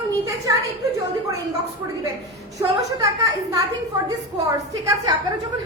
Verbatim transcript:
নিতে চান একটু জলদি করে ইনবক্স করে দিবেন। ষোলোশো টাকা is nothing for this course, ঠিক আছে? আপনারা যখন